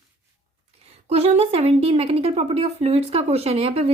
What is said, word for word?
Question number seventeen mechanical property of fluids का question है। यहाँ पे